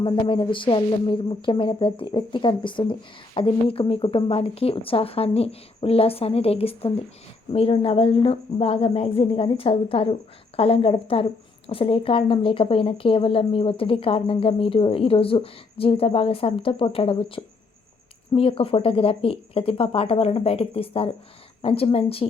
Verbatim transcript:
సంబంధమైన విషయాల్లో మీరు ముఖ్యమైన ప్రతి వ్యక్తి కనిపిస్తుంది. అది మీకు మీ కుటుంబానికి ఉత్సాహాన్ని ఉల్లాసాన్ని రేగిస్తుంది. మీరు నవలను బాగా మ్యాగజైన్ కానీ చదువుతారు, కాలం గడుపుతారు. అసలు ఏ కారణం లేకపోయినా కేవలం మీ ఒత్తిడి కారణంగా మీరు ఈరోజు జీవిత భాగస్వామితో పోట్లాడవచ్చు. మీ యొక్క ఫోటోగ్రఫీ ప్రతిభా పాఠవాలను బయటకు తీస్తారు. మంచి మంచి